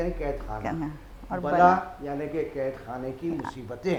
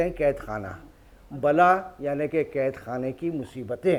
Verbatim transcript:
कैद खाना, बला यानी कि कैद खाने की मुसीबतें।